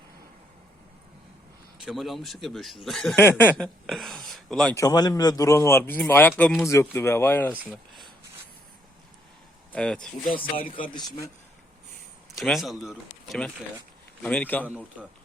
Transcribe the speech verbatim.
Kemal almıştık ya beş yüz lira. Ulan Kemal'in bile drone'u var. Bizim ayakkabımız yoktu be. Vay anasını. Evet. Buradan Salih kardeşime kime sallıyorum. Kime? Amerika'ya. Amerika. Orta.